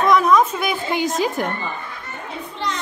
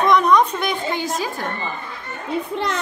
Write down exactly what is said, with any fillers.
Gewoon halverwege kan je zitten.